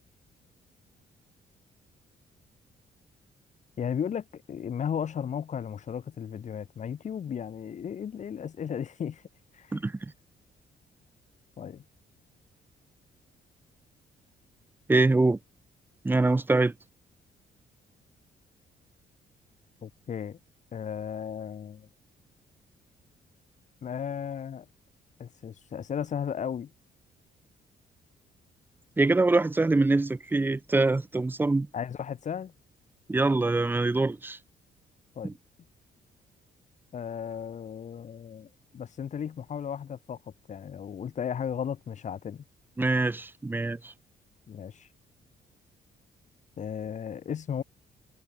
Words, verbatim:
يعني بيقول لك ما هو اشهر موقع لمشاركة الفيديوهات؟ ما يوتيوب يعني، ايه ايه إيه الاسئلة دي؟ طيب. ايه هو؟ انا مستعد. اوكي. آه... ما بس- بس اسئلة سهلة قوي. يا كده اول واحد سهل من نفسك في إيه؟ انت أنت مصمم. عايز واحد سهل. يلا ما يضرش. طيب. آه... بس انت ليك محاولة واحدة فقط، يعني لو قلت اي حاجة غلط مش هعتمد. ماشي ماشي. ماشي. آه... اسم